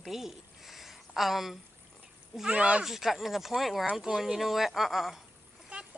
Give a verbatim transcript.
be. Um, you know, I've just gotten to the point where I'm going, you know what, uh-uh.